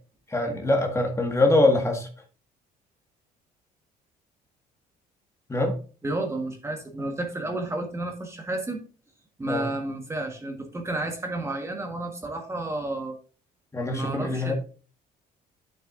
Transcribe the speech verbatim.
يعني لا، كان كان رياضة ولا حاسب؟ نعم. رياضه مش حاسب، انا قلت لك في الاول حاولت ان انا اخش حاسب، ما اه، ما ينفعش لأن الدكتور كان عايز حاجه معينه، وانا بصراحه ما عندكش ما خبرة اعرفش. فيها.